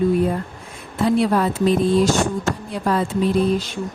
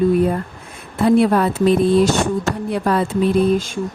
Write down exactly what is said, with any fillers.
Hallelujah. धन्यवाद मेरे यीशु, धन्यवाद मेरे यीशु।